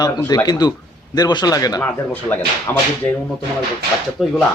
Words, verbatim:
কিন্তু দেড় বছর লাগে না, দেড় বছর লাগে না। আমাদের যে উন্নত মানের বাচ্চা তো এগুলা